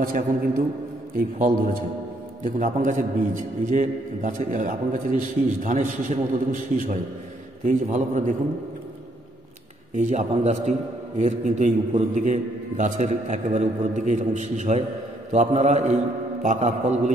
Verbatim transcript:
গাছে এখন কিন্তু এই ফল ধরেছে। দেখুন আপন গাছের বীজ, এই যে গাছের আপন গাছের এই শীষ, ধানের শীষের মতো দেখুন শীষ হয়। তো এই যে ভালো করে দেখুন, এই যে আপন গাছটি, এর কিন্তু এই উপরের দিকে গাছের একেবারে উপরের দিকে এরকম শীষ হয়। তো আপনারা এই পাকা ফলগুলি